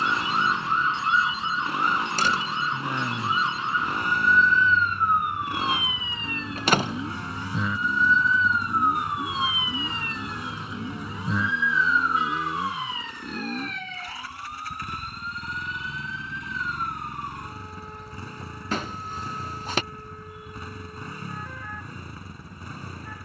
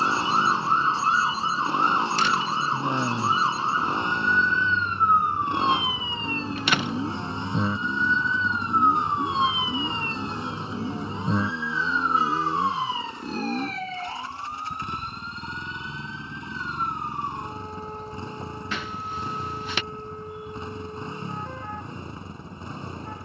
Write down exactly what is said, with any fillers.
(no speech)